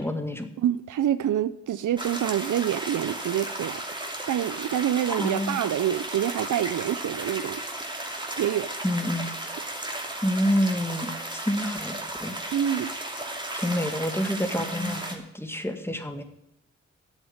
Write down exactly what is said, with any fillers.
我的那种。嗯，它是可能直接蒸发了，直接演演直接喝，但但是那种比较大的有直接还带盐水的那种也有。嗯嗯嗯，青海的，嗯，挺美的，我都是在照片上看，的确非常美。